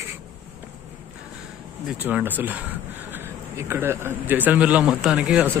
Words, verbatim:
ఇది చూడండి, అసలు ఇక్కడ జైసల్మేర్లో మొత్తానికి అసలు